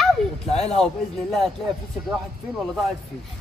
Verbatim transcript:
قوي. اطلعي لها وباذن الله هتلاقي فلوسك راحت فين ولا ضاعت فين.